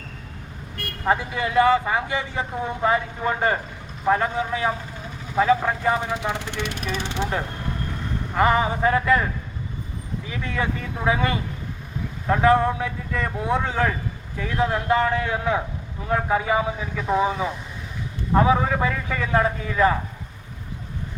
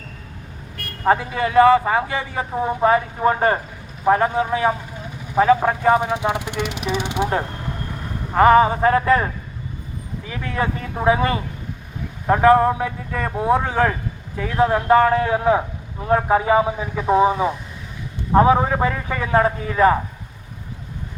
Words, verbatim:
അതിൻ്റെ എല്ലാ സാങ്കേതികത്വവും പാലിച്ചുകൊണ്ട് ഫലനിർണയം ഫലപ്രഖ്യാപനം നടത്തുകയും ചെയ്തിട്ടുണ്ട്. ആ അവസരത്തിൽ സി ബി എസ് ഇ തുടങ്ങി സെൻട്രൽ ഗവൺമെൻറ്റിൻ്റെ ബോർഡുകൾ ചെയ്തതെന്താണ് എന്ന് നിങ്ങൾക്കറിയാമെന്ന് എനിക്ക് തോന്നുന്നു. അവർ ഒരു പരീക്ഷയും നടത്തിയില്ല.